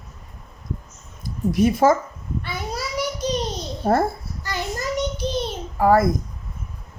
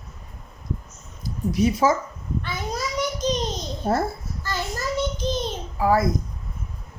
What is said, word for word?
V for I মানে কি? হ্যাঁ আই মানে কি? আই